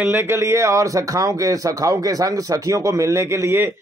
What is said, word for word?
मिलने के लिए और सखाओं के सखाओं के संग सखियों को मिलने के लिए